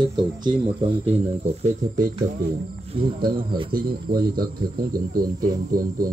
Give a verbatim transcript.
cầu chi một trong tiền này của pê tê pê cho tiền nhưng tận hỏi thế qua cho cái công chuyện tuần tuần tuần tuần